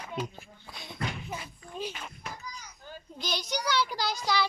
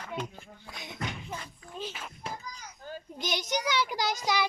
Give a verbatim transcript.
Görüşürüz arkadaşlar.